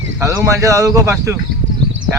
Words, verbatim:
చదువు మంచిగా చదువుకో ఫస్ట్